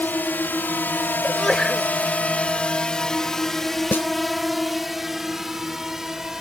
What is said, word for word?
(no speech)